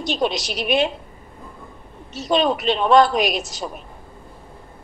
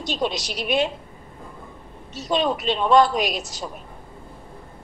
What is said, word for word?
কি করে সিঁড়ি বেয়ে কি করে উঠলেন? অবাক হয়ে গেছে সবাই।